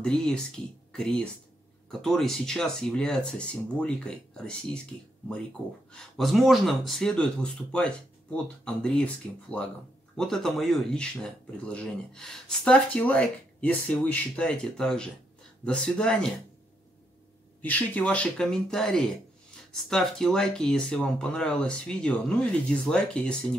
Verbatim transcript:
Андреевский крест, который сейчас является символикой российских моряков. Возможно, следует выступать под Андреевским флагом. Вот это мое личное предложение. Ставьте лайк, если вы считаете так же. До свидания. Пишите ваши комментарии. Ставьте лайки, если вам понравилось видео. Ну или дизлайки, если не